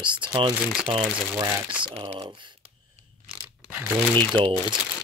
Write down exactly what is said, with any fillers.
There's tons and tons of racks of blingy gold.